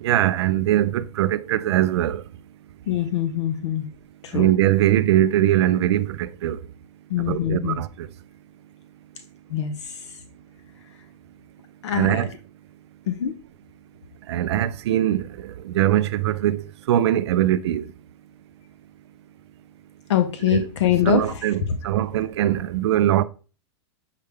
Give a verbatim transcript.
Yeah, and they are good protectors as well. Mm-hmm. I mean, True. they are very territorial and very protective about their Mm-hmm. masters. Yes. And I have I. and I have seen uh, German shepherds with so many abilities. Okay, kind Some of. of them, some of them can do a lot